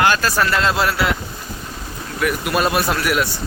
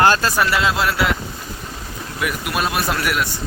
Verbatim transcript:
आता संध्याकाळपर्यंत तुम्हाला पण समजेलच.